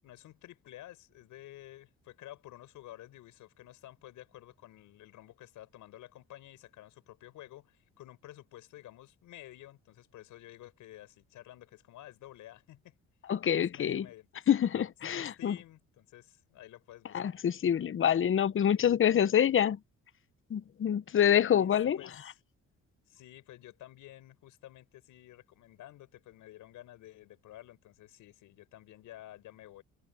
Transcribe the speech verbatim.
no es un triple A, es, es de, fue creado por unos jugadores de Ubisoft que no estaban pues de acuerdo con el, el rumbo que estaba tomando la compañía y sacaron su propio juego con un presupuesto digamos medio, entonces por eso yo digo que así charlando que es como, ah, es doble A. Ok, ok. Medio, medio. Está en Steam, entonces ahí lo puedes ver. Accesible, vale, no, pues muchas gracias a ella. Te dejo, ¿vale? Pues, sí, pues yo también justamente así recomendándote, pues me dieron ganas de, de probarlo, entonces sí, sí, yo también ya, ya me voy.